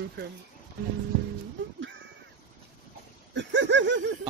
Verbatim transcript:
him.